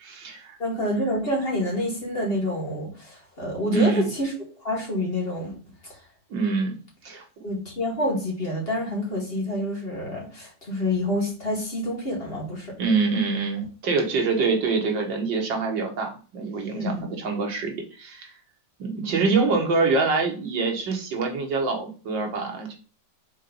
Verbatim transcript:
那可能这种震撼你的内心的那种，呃，我觉得这嗯。其实它属于那种，嗯，嗯。嗯，天后级别的，但是很可惜他就是就是以后吸他吸毒品了嘛，不是？嗯嗯嗯，这个确实对对这个人体的伤害比较大，那也会影响他的嗯。唱歌事业。嗯，其实英文歌儿原来也是喜欢听一些老歌儿吧，就